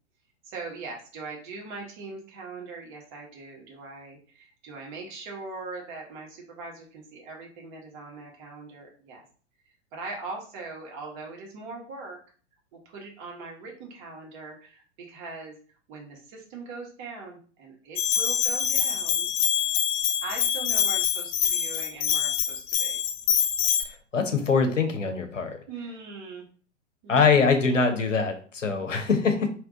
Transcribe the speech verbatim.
So, yes, do I do my team's calendar? Yes, I do. Do I do I make sure that my supervisor can see everything that is on that calendar? Yes. But I also, although it is more work, will put it on my written calendar because when the system goes down, and it will go down, I still know what I'm supposed to be doing and where I'm supposed to be. Well, that's some forward thinking on your part. Hmm. I I do not do that, so